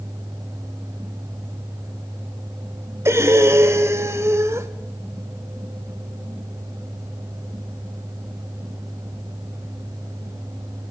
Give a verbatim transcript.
(no speech)